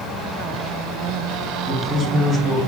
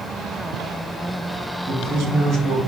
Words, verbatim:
Plus minus